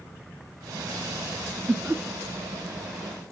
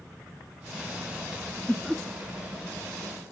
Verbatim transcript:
(no speech)